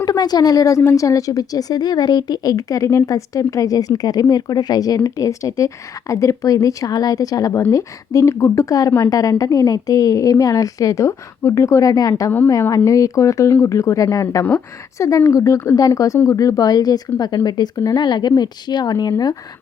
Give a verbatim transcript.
To my channel ఈరోజు మన ఛానల్లో చూపించేసేది వెరైటీ ఎగ్ కర్రీ. నేను ఫస్ట్ టైం ట్రై చేసిన కర్రీ, మీరు కూడా ట్రై చేయండి. టేస్ట్ అయితే అదిరిపోయింది, చాలా అయితే చాలా బాగుంది. దీన్ని గుడ్డు కారం అంటారంట, నేనైతే ఏమీ అనట్లేదు, గుడ్లు కూర అనే అంటాము మేము, అన్ని కూరలను గుడ్లు కూర అనే అంటాము. సో దాన్ని గుడ్లు దానికోసం గుడ్లు బాయిల్ చేసుకుని పక్కన పెట్టేసుకున్నాను. అలాగే మిర్చి, ఆనియన్,